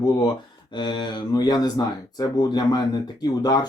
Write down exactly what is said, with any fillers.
було, ну я не знаю, це був для мене такий удар,